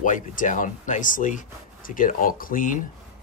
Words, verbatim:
wipe it down nicely to get it all clean.